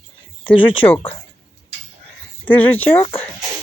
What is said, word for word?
Ти жучок. Ти жучок?